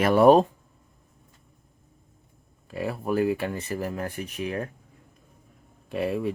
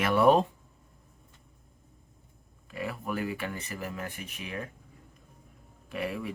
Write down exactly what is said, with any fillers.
Hello. Okay, hopefully we can receive a message here. Okay, we